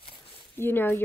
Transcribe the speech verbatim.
you know,